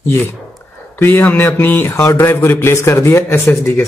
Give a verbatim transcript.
ये तो ये हमने अपनी हार्ड ड्राइव को रिप्लेस कर दिया एसएसडी के